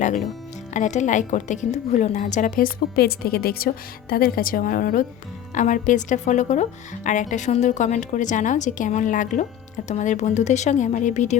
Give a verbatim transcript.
লাগলো। আর একটা লাইক করতে কিন্তু ভুলো না। যারা ফেসবুক পেজ থেকে দেখছো তাদের কাছে আমার অনুরোধ, আমার পেজটা ফলো করো আর একটা সুন্দর কমেন্ট করে জানাও যে কেমন লাগলো। আর তোমাদের বন্ধুদের সঙ্গে আমার এই ভিডিও